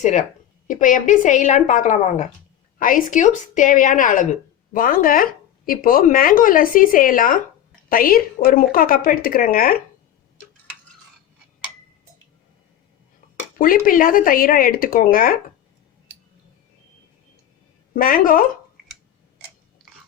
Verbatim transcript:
Syrup இப்போ எப்படி செய்யலான்னு பார்க்கலாம் வாங்க. ஐஸ் கியூப்ஸ் தேவையான அளவு. வாங்க இப்போது மேங்கோ லஸ்ஸி செய்யலாம். தயிர் ஒரு முக்கால் கப் எடுத்துக்கிறேங்க. புளிப்பு இல்லாத தயிராக எடுத்துக்கோங்க. மேங்கோ